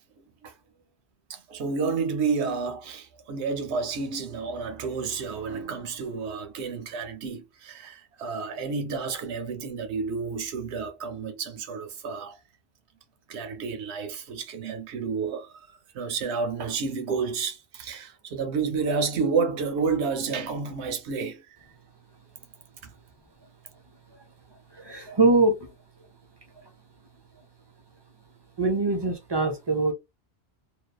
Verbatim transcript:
So we all need to be uh, on the edge of our seats and on our toes uh, when it comes to uh, gaining clarity. Uh, any task and everything that you do should uh, come with some sort of uh, clarity in life, which can help you to uh, you know set out and achieve your goals. So that brings me to ask you, what uh, role does uh, compromise play? So, when you just asked about